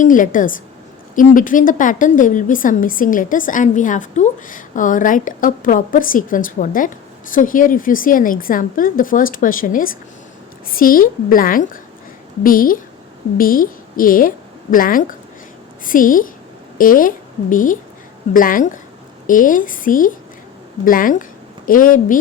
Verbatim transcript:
letters. In between the pattern there will be some missing letters and we have to uh, write a proper sequence for that. So here if you see an example, the first question is C blank B B A blank C A B blank A C blank A B